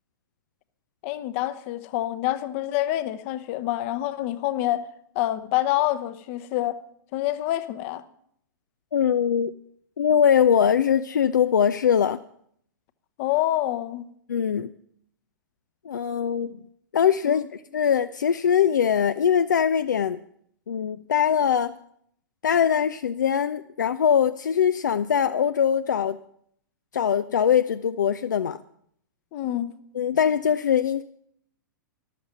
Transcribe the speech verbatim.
哎，你当时从你当时不是在瑞典上学嘛？然后你后面嗯、呃搬到澳洲去是中间是为什么呀？嗯，因为我是去读博士了。哦，嗯嗯，当时嗯也是，其实也因为在瑞典，嗯，待了待了一段时间，然后其实想在欧洲找找找位置读博士的嘛。嗯，嗯，但是就是因